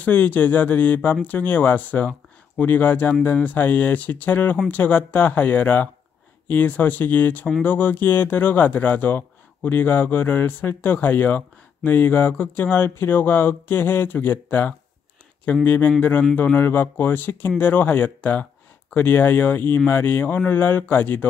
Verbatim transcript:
예수의 제자들이 밤중에 와서 우리가 잠든 사이에 시체를 훔쳐갔다 하여라. 이 소식이 총독의 귀에 들어가더라도 우리가 그를 설득하여 너희가 걱정할 필요가 없게 해주겠다. 경비병들은 돈을 받고 시킨 대로 하였다. 그리하여 이 말이 오늘날까지도